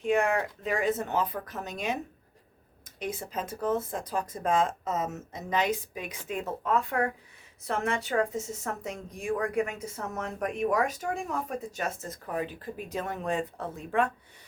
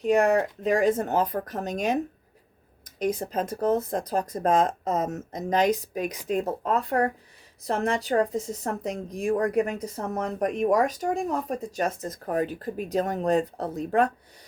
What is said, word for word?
Here, there is an offer coming in. Ace of Pentacles, that talks about um, a nice, big, stable offer. So I'm not sure if this is something you are giving to someone, but you are starting off with the Justice card. You could be dealing with a Libra.